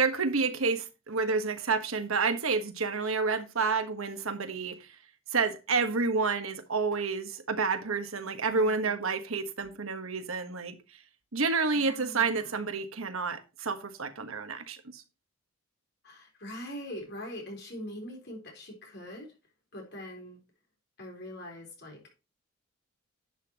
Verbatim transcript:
There could be a case where there's an exception, but I'd say it's generally a red flag when somebody says everyone is always a bad person, like everyone in their life hates them for no reason. Like generally it's a sign that somebody cannot self-reflect on their own actions. Right, right. And she made me think that she could, but then I realized like